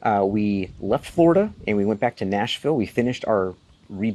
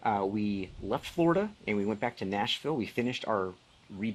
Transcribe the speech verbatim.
uh, we left Florida and we went back to Nashville. We finished our